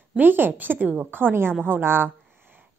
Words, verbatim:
မိခင်ဖြစ်သူကိုခေါ်နေရမဟုတ်လား